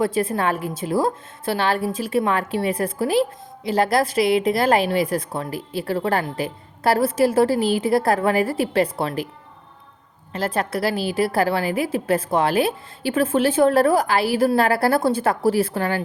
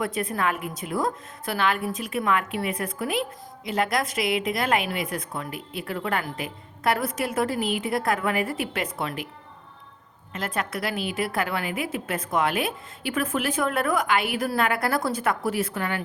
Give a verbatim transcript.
వచ్చేసి నాలుగు ఇంచులు. సో నాలుగు ఇంచులకి మార్కింగ్ వేసేసుకుని ఇలాగా స్ట్రైట్గా లైన్ వేసేసుకోండి. ఇక్కడ కూడా అంతే. కర్వ్ స్కేల్ తోటి నీట్గా కర్వ్ అనేది తిప్పేసుకోండి. ఇలా చక్కగా నీట్గా కర్వ్ అనేది తిప్పేసుకోవాలి. ఇప్పుడు ఫుల్ షోల్డరు ఐదున్నర కన్నా కొంచెం తక్కువ తీసుకున్నాను